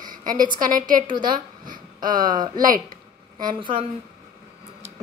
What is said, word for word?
and it's connected to the uh, light, and from